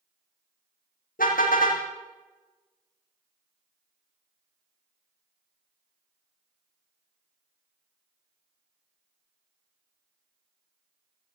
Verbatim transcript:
(no speech)